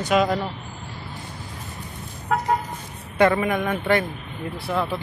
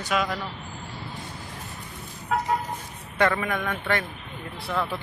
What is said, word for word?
Sa ano terminal ng train dito sa